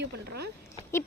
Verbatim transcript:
பண்ணுறோம். இப்போ